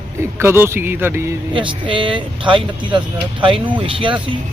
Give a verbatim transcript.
ਇਹ ਕਦੋਂ ਸੀਗੀ ਤੁਹਾਡੀ? ਇਸ ਤੇ ਅਠਾਈ ਉਨੱਤੀ ਦਾ ਸੀਗਾ। ਅਠਾਈ ਨੂੰ ਏਸ਼ੀਆ ਦਾ ਸੀ।